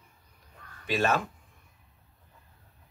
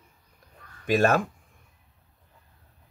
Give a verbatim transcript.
Pilam